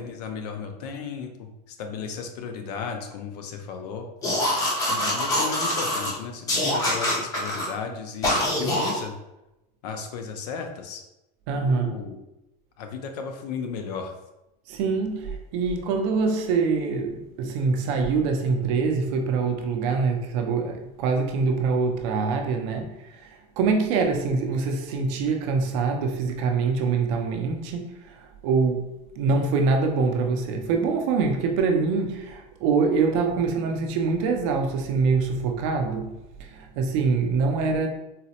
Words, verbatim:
Organizar melhor meu tempo, estabelecer as prioridades, como você falou. Isso é muito importante, né? Você coloca as prioridades e prioriza as coisas certas, uhum. a vida acaba fluindo melhor. Sim, e quando você assim, saiu dessa empresa e foi para outro lugar, né, que acabou quase que indo para outra área, né? Como é que era, assim, você se sentia cansado fisicamente ou mentalmente? Ou não foi nada bom pra você? Foi bom ou foi ruim? Porque pra mim, eu tava começando a me sentir muito exausto, assim, meio sufocado. Assim, não era